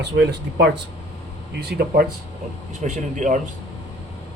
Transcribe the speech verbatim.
as well as the parts. You see the parts, especially the arms.